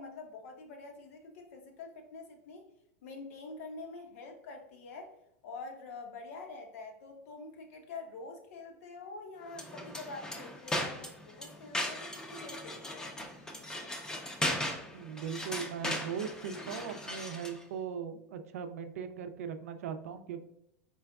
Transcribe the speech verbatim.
मतलब बहुत ही बढ़िया चीज़ है, क्योंकि फिजिकल फिटनेस इतनी मेंटेन करने में हेल्प करती है और बढ़िया रहता है। तो तुम क्रिकेट क्या रोज खेलते हो या कभी कभार खेलते हो? बिल्कुल, मैं रोज खेलता हूँ, अपने हेल्थ को अच्छा मेंटेन करके रखना चाहता हूँ, क्योंकि